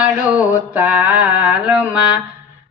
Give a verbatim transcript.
તાલમાં